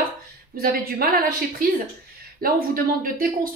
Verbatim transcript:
vous avez du mal à lâcher prise. Là, on vous demande de déconstruire